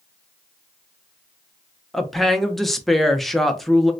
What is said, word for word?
A pang of despair shot through